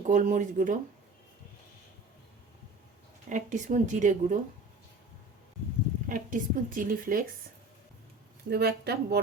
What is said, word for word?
গোলমরিচ গুঁড়ো, এক টিস্পুন জিরে গুঁড়ো, এক টিস্পুন চিলি ফ্লেক্স দেবো, একটা বড়